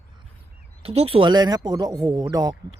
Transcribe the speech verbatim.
ทุกๆสวนเลยนะครับปรากฏว่าโอ้โหดอก